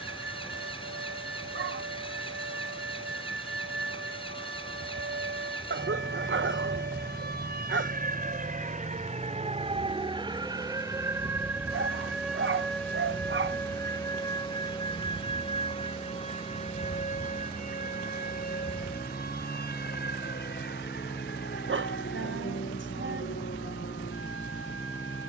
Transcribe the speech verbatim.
(no speech)